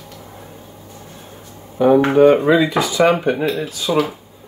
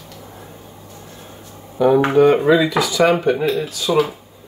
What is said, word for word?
and uh, really just tamp it, and it, it's sort of